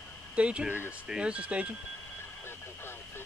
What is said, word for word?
Staging? There you go, staging. There's the staging.